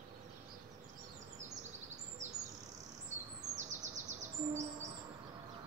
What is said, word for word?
(no speech)